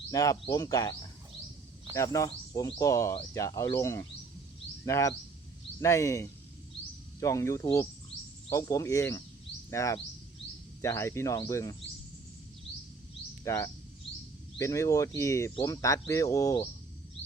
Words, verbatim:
นะครับผมกะนะครับเนาะผมก็จะเอาลงนะครับในช่อง YouTube ของผมเองนะครับจะให้พี่น้องเบิ่งกะเป็นวิดีโอที่ผมตัดวิดีโอ